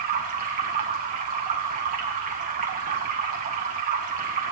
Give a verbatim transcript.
(no speech)